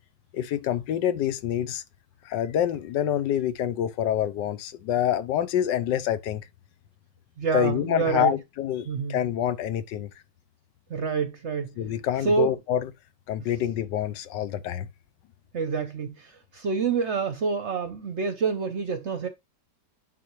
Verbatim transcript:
If we completed these needs, uh, then then only we can go for our wants. The wants is endless, I think. The Yeah, human you're right. heart uh, Mhm. can want anything, Right, right. so we can't go So for completing the wants all the time. exactly. So you uh, so um, based on what you just now said,